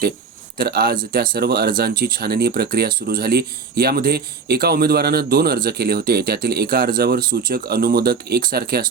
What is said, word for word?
शकते. तर आज त्या सर्व अर्जांची छाननी प्रक्रिया सुरू झाली. यामध्ये एका उमेदवारानं दोन अर्ज केले होते. त्यातील एका अर्जावर सूचक अनुमोदक एकसारखे